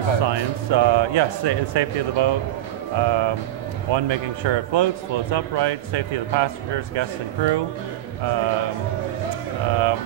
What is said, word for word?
Science, uh, yes, safety of the boat. Um, one, making sure it floats, floats upright, safety of the passengers, guests and crew. Um, uh,